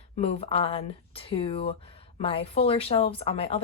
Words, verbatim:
move on to my fuller shelves on my other